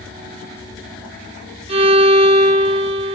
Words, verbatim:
(no speech)